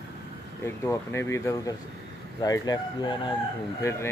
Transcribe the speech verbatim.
एक दो अपने भी इधर उधर राइट लेफ्ट जो है ना घूम फिर रहे हैं।